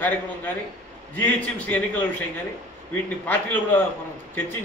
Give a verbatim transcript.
కార్యక్రమం కానీ జిహెచ్ఎంసీ ఎన్నికల విషయం కానీ వీటిని పార్టీలో కూడా మనం చర్చించి